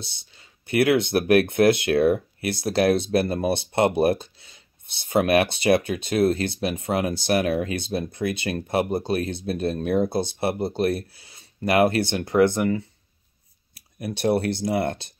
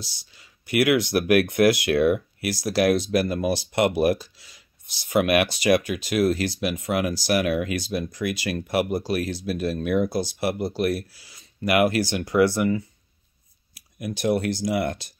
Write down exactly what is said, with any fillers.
Peter's the big fish here. He's the guy who's been the most public. From Acts chapter two, he's been front and center. He's been preaching publicly. He's been doing miracles publicly. Now he's in prison until he's not.